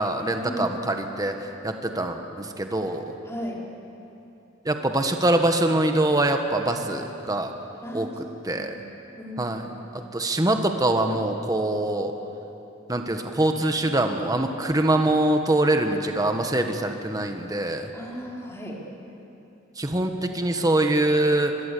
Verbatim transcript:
レンタカーも借りてやってたんですけど、はい、やっぱ場所から場所の移動はやっぱバスが多くって、はい、あと島とかはもうこうなんていうんですか、交通手段もあんま車も通れる道があんま整備されてないんで、はい、基本的にそういう